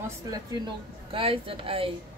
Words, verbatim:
must let you know, guys, that I